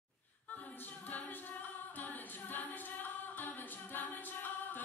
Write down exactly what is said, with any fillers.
Damage, damage, damage, damage, damage, damage.